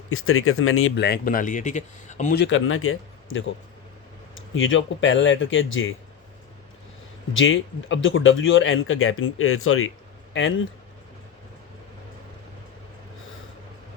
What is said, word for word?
इस तरीके से मैंने ये ब्लैंक बना लिया, ठीक है। अब मुझे करना क्या है, देखो ये जो आपको पहला लेटर क्या है जे, जे अब देखो डब्ल्यू और एन का गैपिंग, सॉरी एन